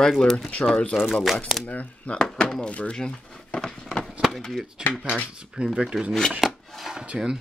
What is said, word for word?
regular Charizard level X in there, not the promo version. So I think you get two packs of Supreme Victors in each tin.